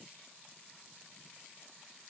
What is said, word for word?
(no speech)